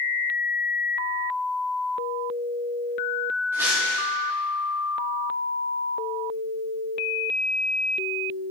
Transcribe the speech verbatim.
(no speech)